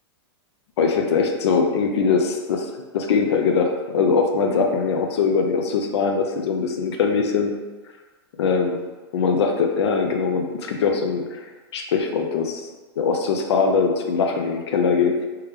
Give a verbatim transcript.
Boah, ich hätte echt so irgendwie das, das, das Gegenteil gedacht. Also oftmals sagt man ja auch so über die Ostwestfalen, dass sie so ein bisschen cremig sind. Ähm, wo man sagt, ja genau, man- es gibt ja auch so ein Sprichwort, dass der Ostwestfale zu Lachen in den Keller geht.